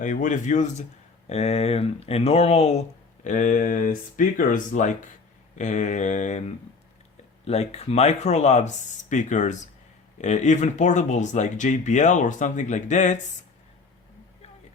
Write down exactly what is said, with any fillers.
I would have used um, a normal uh, speakers like um, like Microlabs speakers, uh, even portables like J B L or something like that.